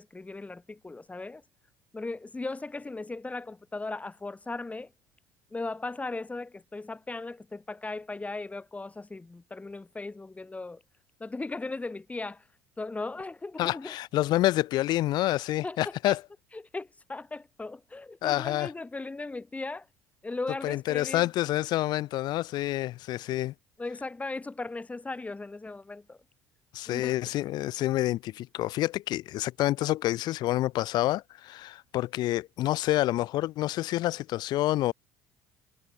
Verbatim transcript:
escribir el artículo, ¿sabes? Porque yo sé que si me siento en la computadora a forzarme, me va a pasar eso de que estoy zapeando, que estoy para acá y para allá y veo cosas y termino en Facebook viendo notificaciones de mi tía, ¿no? Los memes de Piolín, ¿no? Así. Exacto. Ajá. Los memes de Piolín de mi tía. Súper interesantes en ese momento, ¿no? Sí, sí, sí. Exactamente, y súper necesarios en ese momento. Sí, sí, sí me identifico. Fíjate que exactamente eso que dices igual me pasaba, porque no sé, a lo mejor no sé si es la situación o